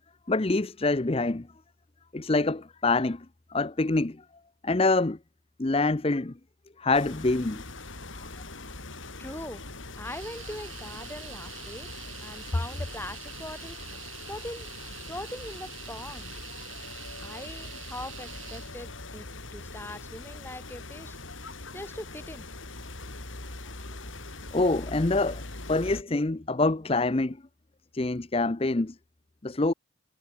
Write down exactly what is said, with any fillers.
but leaves trash behind. It's like a panic or picnic and a landfill had baby. True. I went to a garden last week and found a plastic bottle floating, floating in the pond. I half expected it to start swimming like a fish just to fit in. Oh, and the funniest thing about climate change campaigns, the slogan.